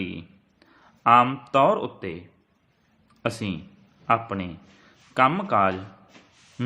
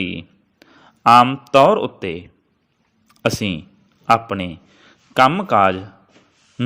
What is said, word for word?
ਆਮ ਤੌਰ ਉੱਤੇ ਅਸੀਂ ਆਪਣੇ ਕੰਮ ਕਾਜ